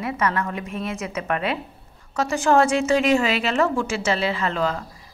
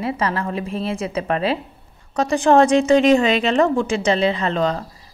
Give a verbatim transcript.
তা না হলে ভেঙে যেতে পারে। কত সহজেই তৈরি হয়ে গেল বুটের ডালের হালুয়া।